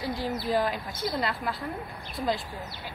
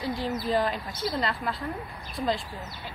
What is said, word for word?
indem wir ein paar Tiere nachmachen, zum Beispiel